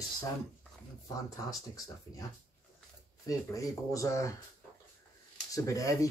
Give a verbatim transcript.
some fantastic stuff in here. Fair play, it goes, uh, it's a bit heavy,